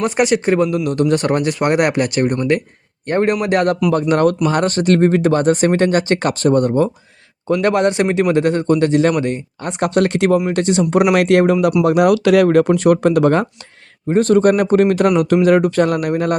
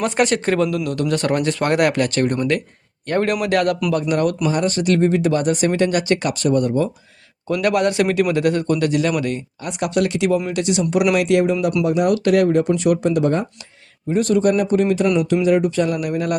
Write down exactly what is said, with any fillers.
नमस्कार शेतकरी बंधूंनो, तुमच्या सर्वांचे स्वागत आहे आपल्या आजच्या व्हिडिओमध्ये। या व्हिडिओमध्ये आज आपण बघणार आहोत महाराष्ट्रातील विविध बाजार समित्यांचे आजचे कापसा बाजारभाव, कोणत्या बाजार समितीमध्ये तसेच कोणत्या जिल्ह्यामध्ये आज कापसाला किती भाव मिळतो याची संपूर्ण माहिती या व्हिडिओमध्ये आपण बघणार आहोत। तर या व्हिडिओ आपण शेवटपर्यंत बघा। व्हिडिओ सुरू करण्यापूर्वी मित्रांनो, तुम्ही जर YouTube चॅनलला नवीन आला